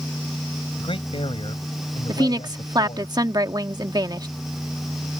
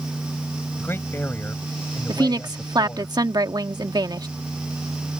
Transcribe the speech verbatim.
Great Barrier. The, the phoenix flapped its sun-bright wings and vanished.